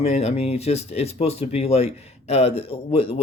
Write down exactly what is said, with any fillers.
I mean I mean, it's just it's supposed to be like, uh, the what what